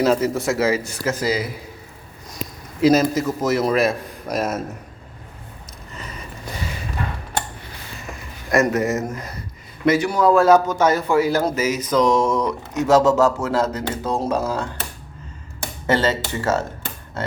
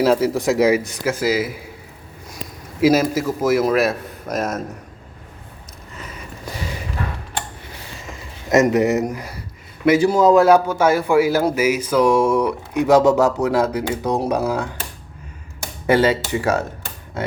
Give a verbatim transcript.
natin to sa guards kasi in-empty ko po yung ref. Ayan. And then medyo mawawala po tayo for ilang days, so ibababa po natin itong mga electrical.